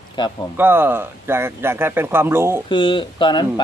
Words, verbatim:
ครับผมก็อยากอยากให้เป็นความรู้คือตอนนั้น